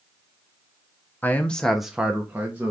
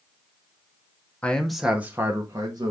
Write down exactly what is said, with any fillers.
I am satisfied, replied Zoe.